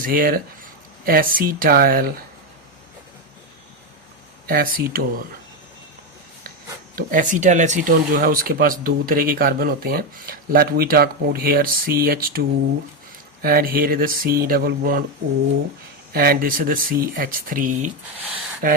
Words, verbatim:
here acetyl acetone. तो acetyl acetone जो है उसके पास दो तरह के कार्बन होते हैं। Late we talk about here C H two and here is the C double bond O and this is the C H three